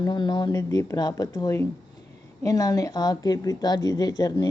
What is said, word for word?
ਨੂੰ ਨੌ ਨਿਧੀ ਪ੍ਰਾਪਤ ਹੋਈ। ਇਹਨਾਂ ਨੇ ਆ ਕੇ ਪਿਤਾ ਜੀ ਦੇ ਚਰਨੀ